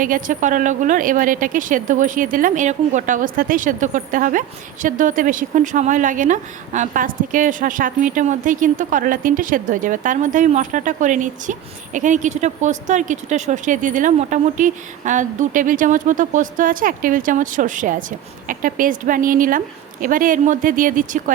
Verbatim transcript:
হয়ে গেছে করলাগুলোর। এবার এটাকে সেদ্ধ বসিয়ে দিলাম। এরকম গোটা অবস্থাতেই সেদ্ধ করতে হবে, সেদ্ধ হতে বেশিক্ষণ সময় লাগে না, পাঁচ থেকে সাত মিনিটের মধ্যেই কিন্তু করলা তিনটে সেদ্ধ হয়ে যাবে। তার মধ্যে আমি মশলাটা করে নিচ্ছি। এখানে কিছুটা পোস্ত আর কিছুটা সর্ষে দিয়ে দিলাম। মোটামুটি দু টেবিল চামচ মতো পোস্ত আছে, এক টেবিল চামচ সর্ষে আছে। একটা পেস্ট বানিয়ে নিলাম। এবারে এর মধ্যে দিয়ে দিচ্ছি